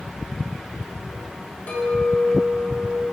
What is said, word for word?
(no speech)